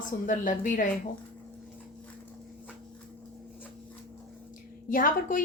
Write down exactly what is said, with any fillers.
सुंदर लग भी रहे हो। यहाँ पर कोई